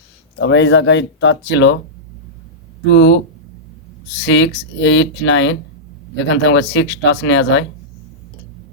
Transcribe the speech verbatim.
তারপরে এই জায়গায় টাচ ছিল টু সিক্স এইট নাইন, এখান থেকে আমাকে সিক্স টাচ নেওয়া যায়।